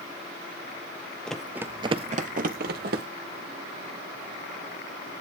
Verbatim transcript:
(no speech)